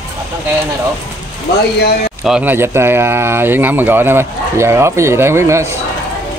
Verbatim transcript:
Rồi cái này vịt này Việt Nam mình gọi nè, bây giờ ốp cái gì đây không biết nữa.